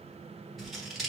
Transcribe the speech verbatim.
(no speech)